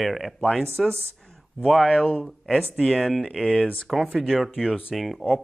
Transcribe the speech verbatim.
appliances, while S D N is configured using